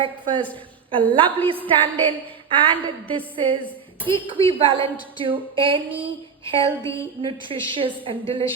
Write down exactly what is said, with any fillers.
breakfast, a lovely stand-in, and this is equivalent to any healthy, nutritious and delicious